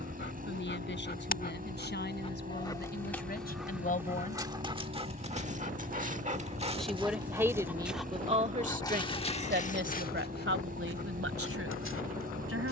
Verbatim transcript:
from the ambitious who live and shine in this world of the English rich and well-born. She would have hated me with all her strength, said Miss Le Breton, probably with much truth. To her